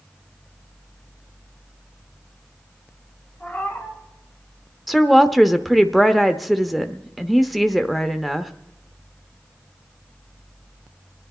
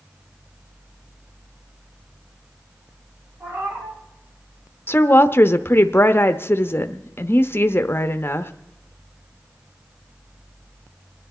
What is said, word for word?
Sir Walter is a pretty bright-eyed citizen, and he sees it right enough.